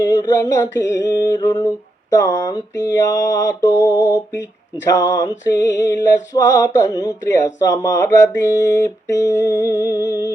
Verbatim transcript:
రణధీరులు తాంతియాతోపి ఝాన్సీల స్వాతంత్ర్య సమరదీప్తి